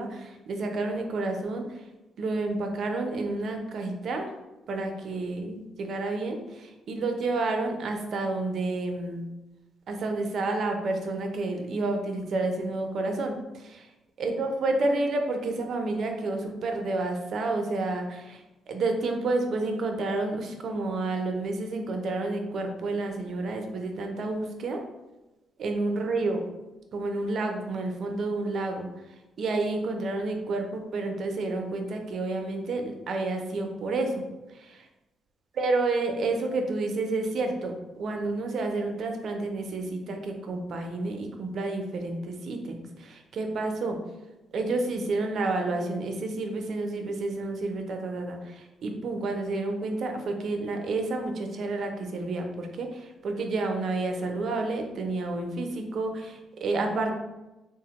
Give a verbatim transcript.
le sacaron el corazón, lo empacaron en una cajita para que llegara bien y lo llevaron hasta donde, hasta donde estaba la persona que iba a utilizar ese nuevo corazón. Eso fue terrible porque esa familia quedó súper devastada, o sea, de tiempo después encontraron, uy, como a los meses encontraron el cuerpo de la señora después de tanta búsqueda en un río, como en un lago, como en el fondo de un lago. Y ahí encontraron el cuerpo, pero entonces se dieron cuenta que obviamente había sido por eso. Pero eh, eso que tú dices es cierto. Cuando uno se va a hacer un trasplante necesita que compagine y cumpla diferentes ítems. ¿Qué pasó? Ellos hicieron la evaluación, ese sirve, ese no sirve, ese no sirve, ta, ta, ta, ta. Y pum, cuando se dieron cuenta fue que la, esa muchacha era la que servía. ¿Por qué? Porque llevaba una vida saludable, tenía buen físico, eh, aparte